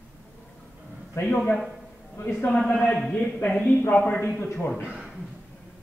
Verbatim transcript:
सही हो गया। तो इसका मतलब है ये पहली प्रॉपर्टी तो छोड़ दो,